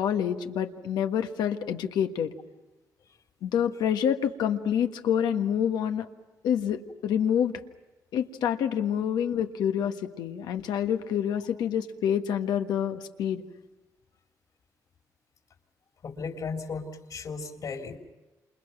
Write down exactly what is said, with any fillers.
college but never felt educated. The pressure to complete score and move on is removed. It started removing the curiosity, and childhood curiosity just fades under the speed. Public transport shows daily.